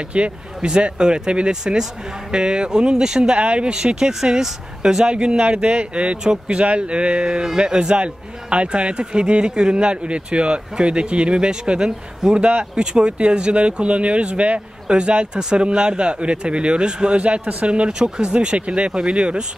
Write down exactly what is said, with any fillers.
belki bize öğretebilirsiniz. Ee, onun dışında eğer bir şirketseniz özel günlerde e, çok güzel e, ve özel alternatif hediyelik ürünler üretiyor köydeki yirmi beş kadın. Burada üç boyutlu yazıcıları kullanıyoruz ve özel tasarımlar da üretebiliyoruz. Bu özel tasarımları çok hızlı bir şekilde yapabiliyoruz.